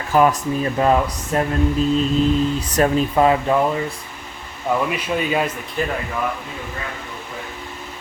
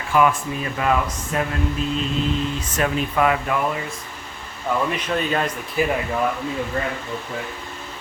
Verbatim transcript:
cost me about seventy, seventy-five dollars. Uh, let me show you guys the kit I got. Let me go grab it real quick.